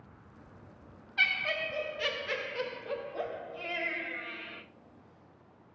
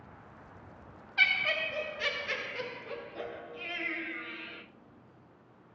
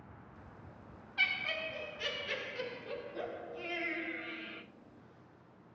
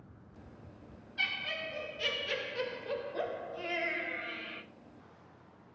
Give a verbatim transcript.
(no speech)